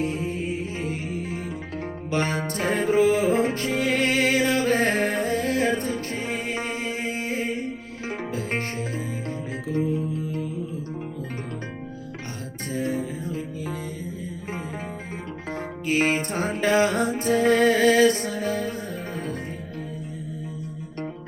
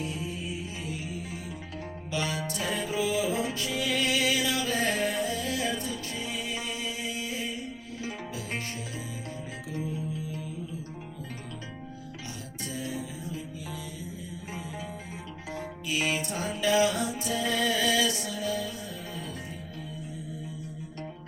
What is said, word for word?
ባንተ ብሩኬ ነው በርትኬ በሸለቆ አተውኝ ጌታ እንዳንተ